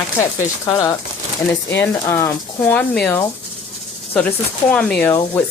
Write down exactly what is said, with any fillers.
My catfish cut up, and it's in um, cornmeal. So this is cornmeal with